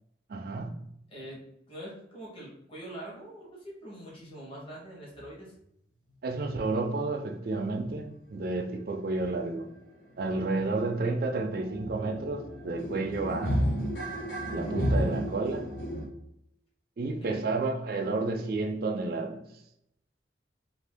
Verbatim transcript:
Eh, ¿no es como que el cuello largo o algo así, pero muchísimo más grande en esteroides? Es un saurópodo, efectivamente, de tipo cuello largo. Alrededor de treinta a treinta y cinco metros del cuello a la punta de la cola y Ok. pesaba alrededor de cien toneladas.